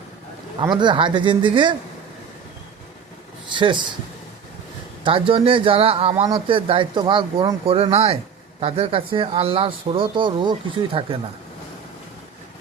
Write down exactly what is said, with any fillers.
আমাদের হায়াতে জিন্দেগি শেষ। তার জন্যে যারা আমানতের দায়িত্বভার গ্রহণ করে নেয় তাদের কাছে আল্লাহর সুরত ও রূহ কিছুই থাকে না।